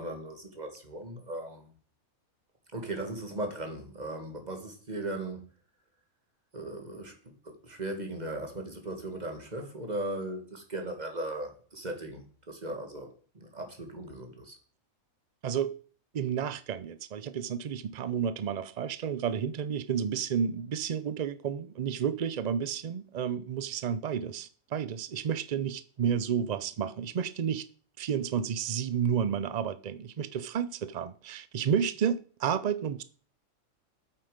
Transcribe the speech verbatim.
'ne Situation. Ähm, okay, lass uns das mal trennen. Ähm, was ist dir denn, äh, sch schwerwiegender? Erst mal die Situation mit deinem Chef oder das generelle Setting, das ja also absolut ungesund ist? Also, im Nachgang jetzt, weil ich habe jetzt natürlich 'n paar Monate meiner Freistellung grade hinter mir. Ich bin so 'n bisschen bisschen runtergekommen, nicht wirklich, aber 'n bisschen. Ähm, muss ich sagen, beides, beides. Ich möchte nicht mehr so was machen. Ich möchte nicht vierundzwanzig sieben nur an meine Arbeit denken. Ich möchte Freizeit haben. Ich möchte arbeiten, um